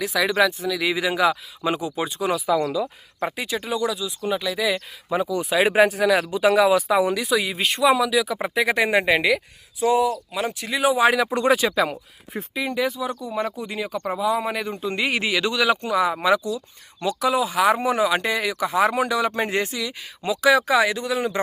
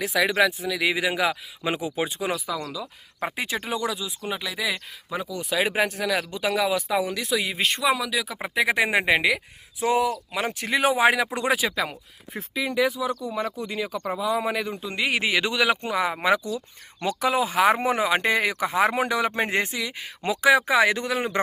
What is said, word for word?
Side branches అనేది ఏ విధంగా మనకు పొడుచుకొని వస్తూ ఉందో ప్రతి చెట్టులో కూడా చూసుకున్నట్లయితే మనకు సైడ్ బ్రాంచెస్ అనేది అద్భుతంగా వస్తూ ఉంది. సో ఈ విశ్వ మందు యొక్క ప్రత్యేకత ఏంటంటే అండి, సో మనం చిల్లిలో వాడినప్పుడు కూడా చెప్పాము ఫిఫ్టీన్ డేస్ వరకు మనకు దీని యొక్క ప్రభావం అనేది ఉంటుంది. ఇది ఎదుగుదలకు మనకు మొక్కలో హార్మోన్ అంటే యొక్క హార్మోన్ డెవలప్మెంట్ చేసి మొక్క యొక్క ఎదుగుదలను